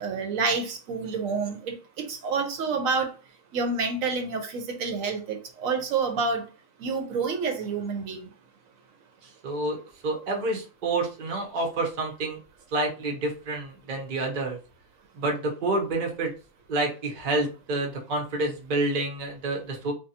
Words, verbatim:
uh, life, school, home. It, it's also about your mental and your physical health. It's also about you growing as a human being. So so every sports, you know, offers something slightly different than the others, but the core benefits like the health, the, the confidence building, uh, the the